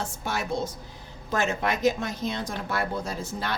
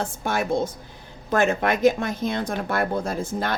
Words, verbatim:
us Bibles. But if I get my hands on a Bible that is not